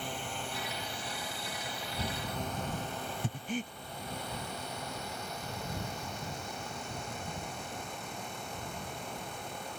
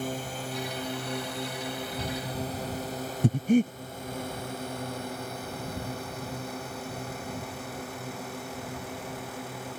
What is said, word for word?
(no speech)